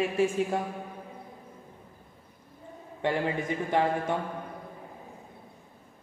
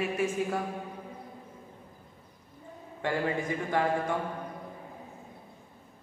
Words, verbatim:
देखते इसी का। पहले मैं डिजिट उतार देता हूँ।